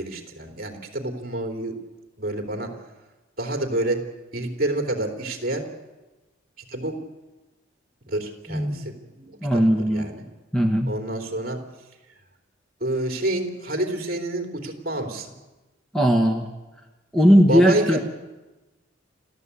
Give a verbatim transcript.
geliştiren, yani kitap okumayı böyle bana daha da böyle iliklerime kadar işleyen kitabımdır kendisi. Bu kitaptır Anladım. yani. Hı hı. Ondan sonra e, şeyin Halit Hüseyin'in Uçurtma Avcısı. Aa, onun diğer kitap Babayken